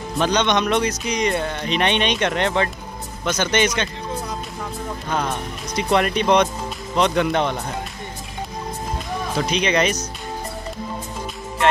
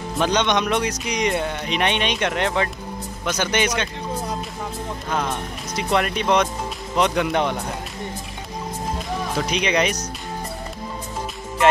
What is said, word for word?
मतलब हम लोग इसकी हिनाई नहीं कर रहे, बट बशर्ते इसका हाँ इसकी क्वालिटी बहुत बहुत गंदा वाला है। तो ठीक है गाइस।